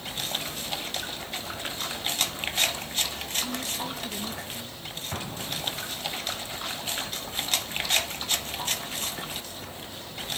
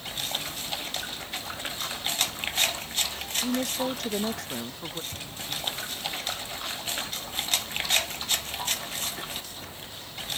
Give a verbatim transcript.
You may stay to the next one for what?